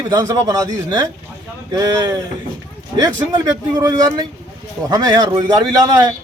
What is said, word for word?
विधानसभा बना दी इसने कि एक सिंगल व्यक्ति को रोजगार नहीं, तो हमें यहाँ रोजगार भी लाना है।